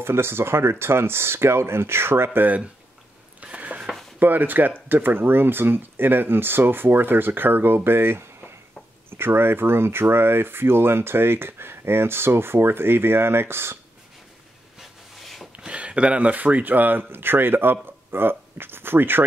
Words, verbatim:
and this is a hundred ton Scout Intrepid. But it's got different rooms in, in it and so forth. There's a cargo bay, drive room, drive, fuel intake, and so forth, avionics. And then on the free uh, trade up, uh, free trade